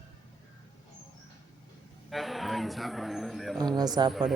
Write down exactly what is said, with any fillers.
சாப்பாடு